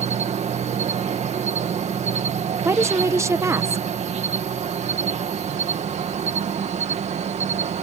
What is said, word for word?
Why does your ladyship ask?